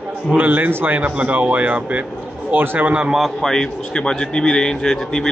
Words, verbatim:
पूरा lens line up लगा हुआ है यहाँ पे, और सेवन आर मार्क फाइव, उसके बाद जितनी भी रेंज है, जितनी भी